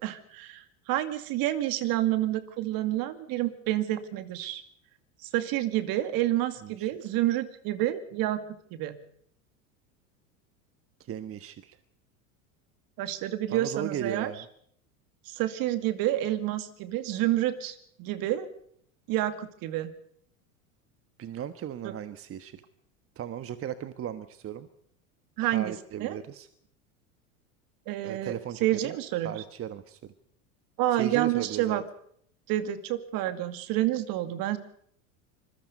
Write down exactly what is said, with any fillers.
Hangisi yemyeşil anlamında kullanılan bir benzetmedir? Safir gibi, elmas gibi, Yeşil. zümrüt gibi, yakut gibi. Yemyeşil. Başları Bana da o biliyorsanız geliyor ya. eğer, safir gibi, elmas gibi, zümrüt gibi, yakut gibi. Bilmiyorum ki bunların Yok. hangisi yeşil. Tamam, Joker hakkımı kullanmak istiyorum. Tarih Hangisi? diyebiliriz. Ee, Ee, telefon seyirciye mi jokeri. soruyoruz? Tarihçiyi aramak istiyorum. Aa, Seyirciye de yanlış sorabiliriz, evet. cevap dedi. Çok pardon. Süreniz doldu. Ben